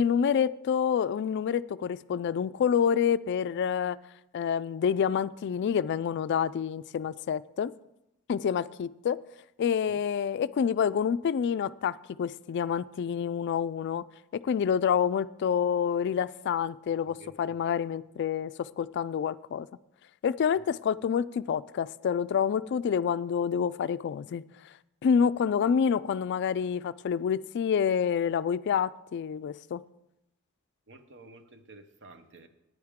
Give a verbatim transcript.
Il numeretto, ogni numeretto corrisponde ad un colore per ehm, dei diamantini che vengono dati insieme al set, insieme al kit, e, e quindi poi con un pennino attacchi questi diamantini uno a uno e quindi lo trovo molto rilassante, lo posso fare magari mentre sto ascoltando qualcosa. E ultimamente ascolto molti podcast, lo trovo molto utile quando devo fare cose, o quando cammino, o quando magari faccio le pulizie, lavo i piatti, questo. Molto, molto interessante.